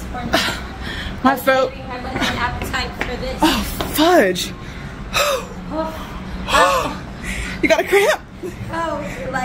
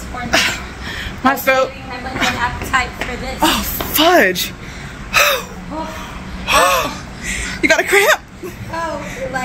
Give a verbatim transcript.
My throat. I don't have an appetite for this. Oh, fudge. You got a cramp? Oh, like